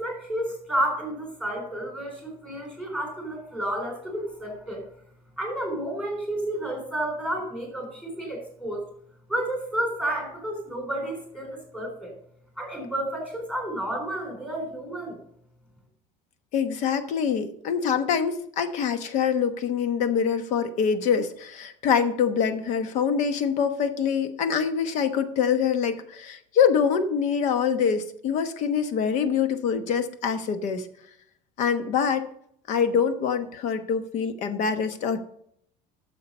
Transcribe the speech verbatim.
Like she's trapped in this cycle where she feels she has to look flawless to be accepted. And the moment she sees herself without makeup, she feels exposed, which is so sad because nobody's skin is perfect. And imperfections are normal, they are human. Exactly. And sometimes I catch her looking in the mirror for ages, trying to blend her foundation perfectly. And I wish I could tell her, like, you don't need all this. Your skin is very beautiful just as it is. And but I don't want her to feel embarrassed or